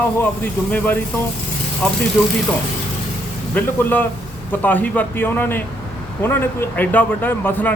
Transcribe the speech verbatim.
ਉਹ ਆਪਣੀ ਜ਼ਿੰਮੇਵਾਰੀ ਤੋਂ ਆਪਣੀ ਡਿਊਟੀ ਤੋਂ ਬਿਲਕੁਲ ਕੋਤਾਹੀ ਵਰਤੀ ਉਹਨਾਂ ਨੇ ਉਹਨਾਂ ਨੇ ਕੋਈ ਐਡਾ ਵੱਡਾ ਮਸਲਾ